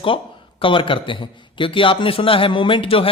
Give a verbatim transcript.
को कवर करते हैं, क्योंकि आपने सुना है मूवमेंट जो है